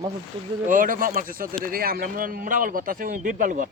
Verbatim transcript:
মাছ তো ওটা মাছ সদরে রে আমরা মোরা বল বাতাসে বিট বাল